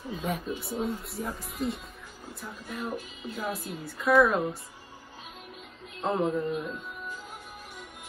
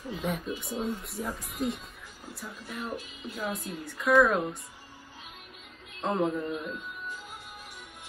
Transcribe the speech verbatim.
Come back up some so y'all can see. I'm talking about, y'all see these curls. Oh my God.